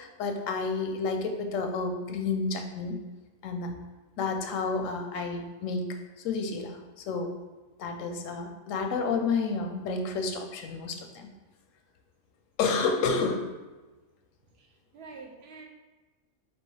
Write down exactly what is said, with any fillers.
but I like it with a, a green chutney, and tha- that's how uh, I make suji chila. So that is uh, that are all my uh, breakfast option, most of them. Right. And